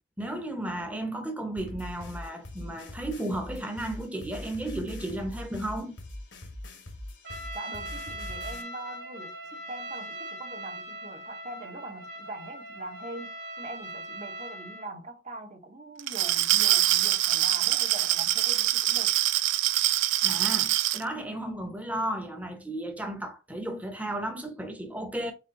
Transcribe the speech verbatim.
Nếu như mà em có cái công việc nào mà mà thấy phù hợp với khả năng của chị á, em giới thiệu cho chị làm thêm được không? Dạ được chứ chị, để em uh, gửi chị xem, xong rồi chị thích cái công việc nào thì chị gửi cho xem, để lúc mà chị rảnh ấy chị làm thêm. Nhưng mà em thì sợ chị mệt thôi, tại vì đi làm các ca thì cũng nhiều nhiều việc phải làm ấy, bây giờ phải làm thêm nữa thì cũng mệt. À, cái đó thì em không cần phải lo, dạo này chị chăm tập thể dục thể thao lắm, sức khỏe chị ok.